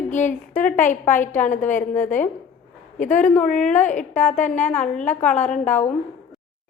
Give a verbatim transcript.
Glitter ടൈപ്പായിട്ടാണ് ഇത് വരുന്നത്. ഇതൊരു നുള്ള് ഇട്ടാൽ തന്നെ നല്ല കളർ ഉണ്ടാവും.